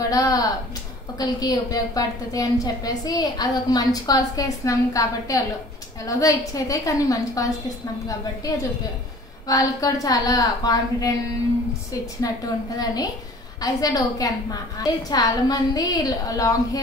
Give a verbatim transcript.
కూడా ఒకరికి ఉపయోగపడుతుంది అని చెప్పేసి అదొక మంచి కాల్స్కే ఇస్తున్నాం కాబట్టి అలా ఎలాగో ఇచ్చైతే కానీ మంచి కాల్స్కి ఇస్తున్నాం కాబట్టి అది ఉపయోగ వాళ్ళకి కూడా చాలా కాన్ఫిడెన్స్ ఇచ్చినట్టు ఉంటుందని ఐ సెడ్ ఓకే అన్నమాట. అంటే చాలా మంది లాంగ్ హెయిర్